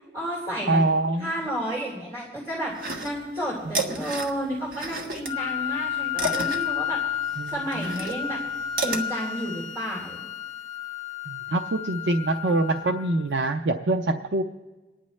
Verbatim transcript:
อ้อใส่อ๋อแบบห้าร้อยอย่างเงี้ยนางก็จะแบบนางจดแต่เธอนึกออกปะนางจริงจังมากฉันก็เลยเออไม่รู้ว่าแบบสมัยเนี้ยยังแบบจริงจังอยู่หรือเปล่าถ้าพูดจริงๆนะเธอมันก็มีนะอย่างเพื่อนฉันพูด